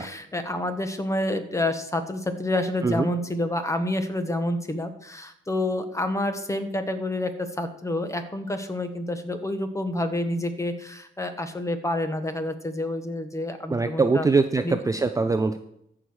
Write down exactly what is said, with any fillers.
অ্যা আমাদের সময়ে আ ছাত্রছাত্রীরা আসলে হু, হু। যেমন ছিল বা আমি আসলে যেমন ছিলাম, তো আমার সেম ক্যাটেগরির একটা ছাত্র এখনকার সময় কিন্তু আসলে ঐরকমভাবে নিজেকে অ্যা আসলে পারে না। দেখা যাচ্ছে যে ওই যে, যে আমি মানে একটা যেমনটা অতিরিক্ত একটা প্রেশার তাদের মধ্যে